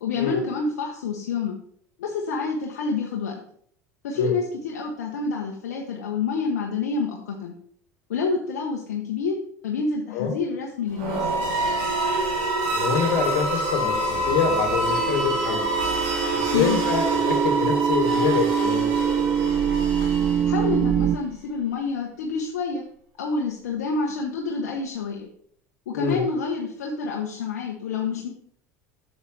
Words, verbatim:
وبيعملوا إمم. كمان فحص وصيانة، بس ساعات الحل بياخد وقت. ففي إمم. ناس كتير قوي بتعتمد على الفلاتر أو المية المعدنية مؤقتا، ولو التلوث كان كبير فبينزل آه. تحذير رسمي للناس. لو أنا بقى رجعت أشرب الصحية بعد ما نتكلم الحل، إزاي بقى أتأكد بنفسي إن أنا بقيت حاول إنك مثلا تسيب المية تجري شوية أول استخدام عشان تطرد أي شوايب، إمم. وكمان غير الفلتر أو الشمعات ولو مش